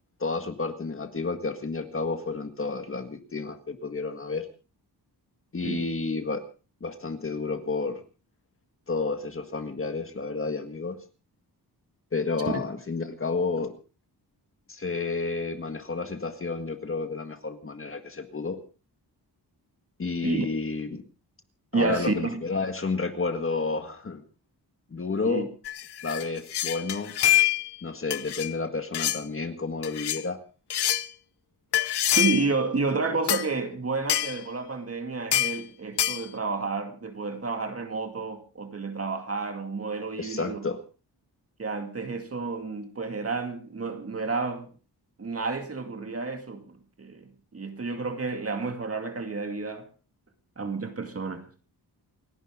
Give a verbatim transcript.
toda su parte negativa, que al fin y al cabo fueron todas las víctimas que pudieron haber. Y ba- bastante duro por todos esos familiares, la verdad, y amigos. Pero Sí. al fin y al cabo se manejó la situación, yo creo, de la mejor manera que se pudo. Y Y, y ahora lo que nos así, queda es un recuerdo duro, y, a la vez bueno. No sé, depende de la persona también, cómo lo viviera. sí, y, o- y otra cosa que buena que dejó la pandemia es el esto de trabajar, de poder trabajar remoto o teletrabajar o un modelo híbrido, Exacto, que antes eso pues era, no, no era, nadie se le ocurría eso, porque, y esto yo creo que le va a mejorar la calidad de vida a muchas personas.